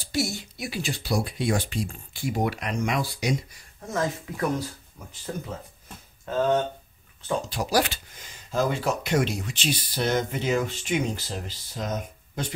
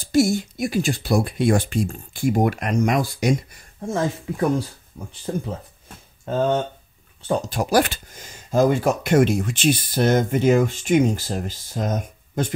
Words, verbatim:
B, you can just plug a U S B keyboard and mouse in, and life becomes much simpler. Uh, start at the top left. Uh, we've got Kodi, which is a video streaming service. Uh,